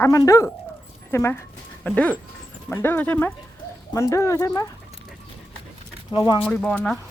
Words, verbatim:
อ่ะมันดื้อใช่ไหมมันดื้อมันดื้อใช่ไหมมันดื้อใช่ไหมระวังรีบอลนะ